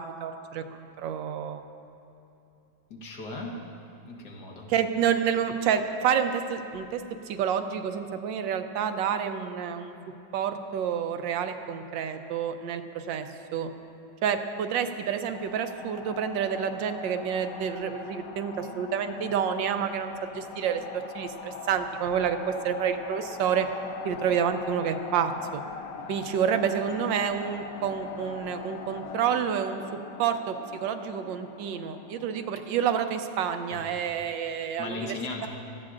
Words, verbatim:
torcere contro Cioè? In che modo? Che non nel mo ceh fare un test un test psicologico senza poi in realtà dare un un supporto reale e concreto nel processo. Cioè potresti per esempio, per assurdo, prendere della gente che viene de r ritenuta assolutamente idonea, ma che non sa gestire le situazioni stressanti come quella che può essere fare il professore, ti ritrovi davanti uno che è pazzo. Quindi ci vorrebbe secondo me un con un un controllo e un supporto psicologico continuo. Io te lo dico perché io ho lavorato in Spagna e Ma alle all'università insegnanti?